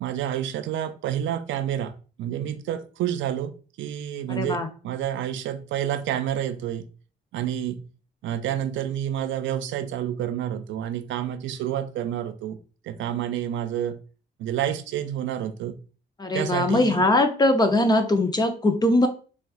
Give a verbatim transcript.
माझ्या आयुष्यातला पहिला कॅमेरा म्हणजे मी इतका खुश झालो, की अरे म्हणजे वाह! माझ्या आयुष्यात पहिला कॅमेरा येतोय आणि अ, त्यानंतर मी माझा व्यवसाय चालू करणार होतो आणि कामाची सुरुवात करणार होतो. त्या कामाने माझं म्हणजे लाईफ चेंज होणार होतं. अरे वाह! मग त्यासाठी ह्यात बघा ना, तुमच्या कुटुंब